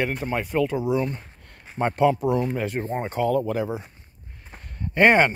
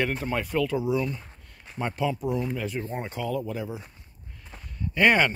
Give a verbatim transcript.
Get into my filter room, my pump room, as you want to call it, whatever. And